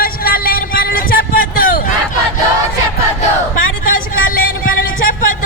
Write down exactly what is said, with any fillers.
పారితోషికాలు లేని పనులు చెప్పొద్దు, పారితోషికాలు లేని పనులు చెప్పొద్దు.